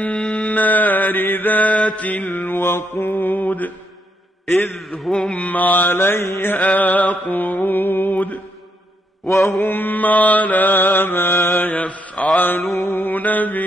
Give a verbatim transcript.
النار ذات الوقود إذ هم عليها قعود وهم على ما يفعلون